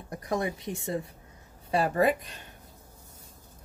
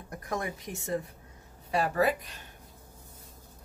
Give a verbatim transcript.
a colored piece of fabric.